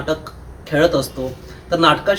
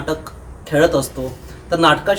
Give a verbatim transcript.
नाटक खेळत असतो. तर नाटकाची